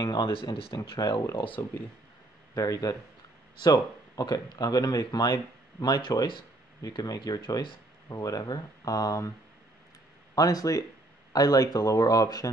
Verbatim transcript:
on this indistinct trail would also be very good. So, okay, I'm gonna make my my choice. You can make your choice or whatever. Um, honestly, I like the lower option.